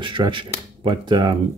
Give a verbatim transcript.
stretch, but um,